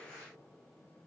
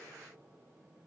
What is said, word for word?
(no speech)